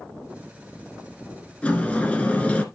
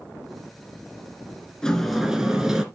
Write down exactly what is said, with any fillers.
(no speech)